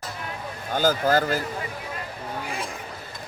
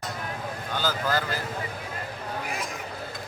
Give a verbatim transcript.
Ala Parvin.